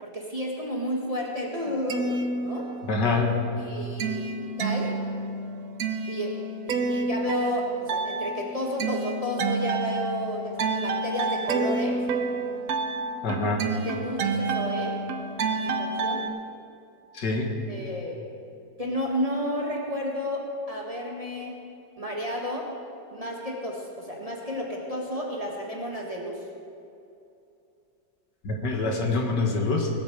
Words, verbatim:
Porque sí es como muy fuerte, ¿no? Ajá. Y tal. Y, y ya veo, o sea, entre que toso, toso, toso, ya veo las bacterias de colores. Ajá. O sea, que tú dices, ¿eh? Sí. Eh, que no, no recuerdo haberme mareado más que tos, o sea, más que lo que toso y las anémonas de luz. ¿Las anémonas de luz?